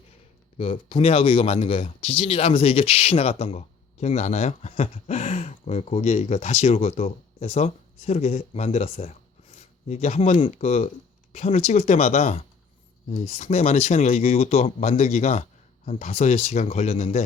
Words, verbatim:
그 분해하고 이거 맞는 거예요. 지진이다 하면서 이게 치 나갔던 거 기억나나요? 거기에 이거 다시 이러고 또 해서 새롭게 만들었어요. 이게 한번 그 편을 찍을 때마다 상당히 많은 시간이 걸리고 이것도 만들기가 한 다섯 시간 걸렸는데